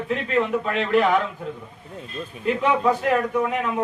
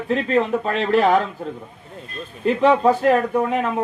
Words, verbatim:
திருப்பி வந்து பழையபடியே ஆரம்பிச்சிருக்கிறோம். இப்போ ஃபர்ஸ்ட் எடுத்த உடனே நம்ம